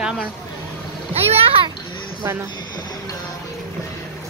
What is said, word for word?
Amor. Ahí voy a bajar. Bueno.